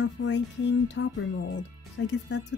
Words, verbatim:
Avoiding topper mold. So I guess that's what